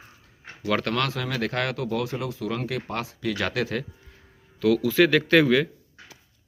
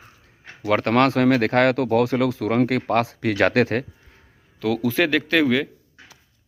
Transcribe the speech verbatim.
वर्तमान समय में देखा है तो बहुत से लोग सुरंग के पास भी जाते थे, तो उसे देखते हुए